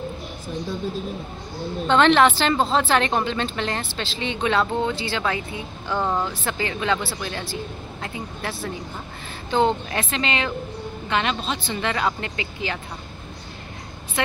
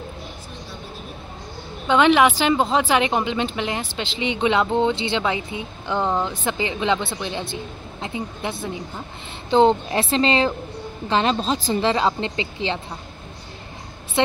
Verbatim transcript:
पवन, last time बहुत सारे complement मिले हैं, स्पेशली गुलाबो जी जब आई थी, सपे गुलाबो सपेरा जी, I think that's the name. हाँ, तो ऐसे में गाना बहुत सुंदर आपने पिक किया था।